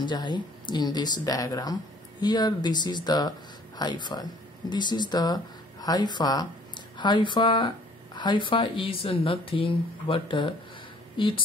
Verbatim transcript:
eye in this diagram. Here this is the hypha. This is the hypha. Hypha hypha is nothing but uh, it's